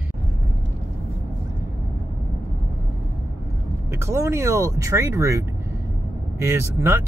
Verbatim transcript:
The Colonial trade route is not